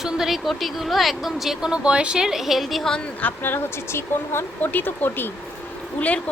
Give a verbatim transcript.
সুন্দর এই কোটিগুলো একদম যে কোনো বয়সের, হেলদি হন আপনারা, হচ্ছে চিকন হন, কোটি তো কোটি, উলের